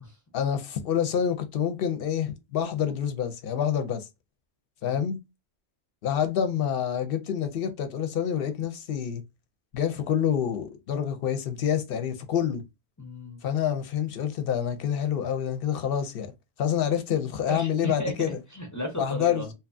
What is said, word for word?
انا في اولى ثانوي كنت ممكن ايه بحضر دروس بس، يعني بحضر بس، فاهم؟ لحد ما جبت النتيجة بتاعت اولى ثانوي ولقيت نفسي جايب في كله درجة كويسة، امتياز تقريبا في كله. مم. فانا ما فهمتش، قلت ده انا كده حلو قوي، ده انا كده خلاص، يعني خلاص انا عرفت الخ- اعمل ايه بعد كده. لعبت ما الطريق احضرش. اه.